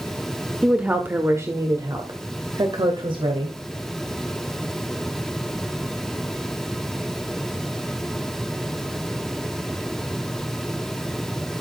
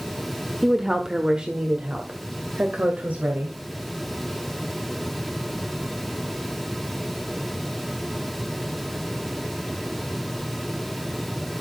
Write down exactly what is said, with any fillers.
He would help her where she needed help. Her coach was ready.